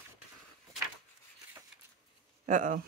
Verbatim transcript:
Uh-oh.